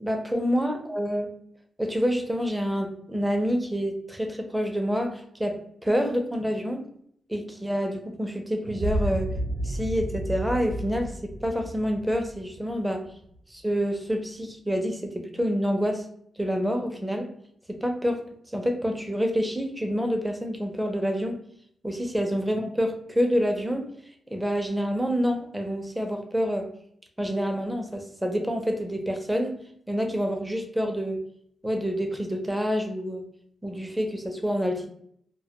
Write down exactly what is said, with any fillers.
Bah, pour moi, heu, bah, tu vois, justement, j'ai un un ami qui est très, très proche de moi, qui a peur de prendre l'avion et qui a, du coup, consulté plusieurs, heu, psys et cetera et au final, c'est pas forcément une peur, c'est justement, bah, ce ce psy qui lui a dit que c'était plutôt une angoisse de la mort, au final. C'est pas peur c'est en fait, quand tu réfléchis, tu demandes aux personnes qui ont peur de l'avion aussi si elles ont vraiment peur que de l'avion et bah, généralement, non. Elles vont aussi avoir peur, heu enfin, généralement, non, ça ça dépend, en fait, des personnes. Il y en a qui vont avoir juste peur de ouais, de des prises d'otages ou, heu, ou du fait que ça soit en altitude